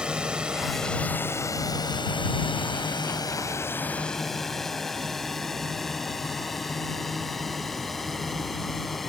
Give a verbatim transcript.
(no speech)